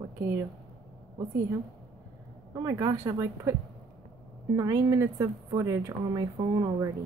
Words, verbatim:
What can you do? We'll see, huh? Oh my gosh, I've like put nine minutes of footage on my phone already.